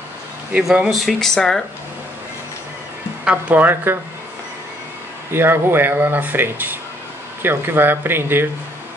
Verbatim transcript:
E vamos fixar a porca e a arruela na frente, que é o que vai prender